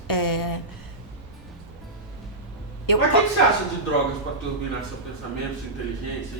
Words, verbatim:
É... Eu... Mas o que você acha de drogas para turbinar seu pensamento, sua inteligência?